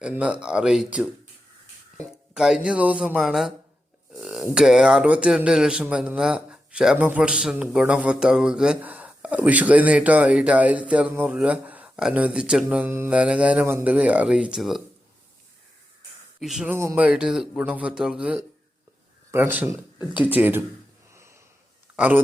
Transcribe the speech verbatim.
എന്ന് അറിയിച്ചു. കഴിഞ്ഞ ദിവസമാണ് അറുപത്തിരണ്ട് ലക്ഷം വരുന്ന ക്ഷേമ പെൻഷൻ ഗുണഭോക്താക്കൾക്ക് വിഷുക്കൈനീട്ടമായിട്ട് ആയിരത്തി അറുന്നൂറ് രൂപ അനുവദിച്ചിട്ടുണ്ടെന്ന് ധനകാര്യ മന്ത്രി അറിയിച്ചത്. വിഷുവിന് മുമ്പായിട്ട് ഗുണഭോക്താക്കൾക്ക് പെൻഷൻ എത്തിച്ചേരും. അറുപത്തി